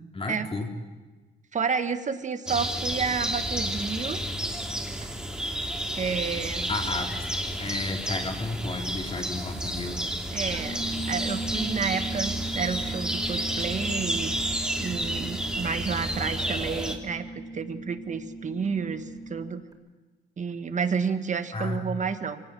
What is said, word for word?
É. Marcou. Fora isso, assim, só fui a Rock in Rio. É, Ah, é, pega não pode deixar de Rock in Rio. é, eu fui na época, era o show do Coldplay, e mais lá atrás também, na época que teve Britney Spears, tudo. E, mas hoje em dia acho que eu não vou Ah, mais, não.